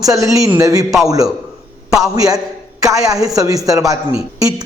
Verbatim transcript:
उचलली नवी पावलं, पाहुयात काय आहे सविस्तर बातमी।